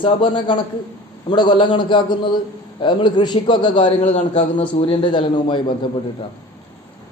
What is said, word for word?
സാധാരണ കണക്ക് നമ്മുടെ കൊല്ലം കണക്കാക്കുന്നത് നമ്മൾ കൃഷിക്കൊക്കെ കാര്യങ്ങൾ കണക്കാക്കുന്നത് സൂര്യൻ്റെ ചലനവുമായി ബന്ധപ്പെട്ടിട്ടാണ്.